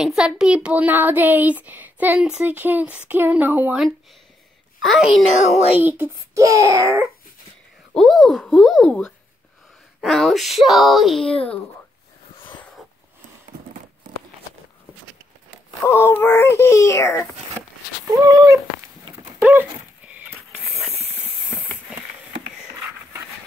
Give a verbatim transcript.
on people nowadays since they can't scare no one. I know what you could scare. Ooh, ooh. I'll show you. Over here.